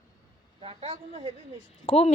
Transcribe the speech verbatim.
খুব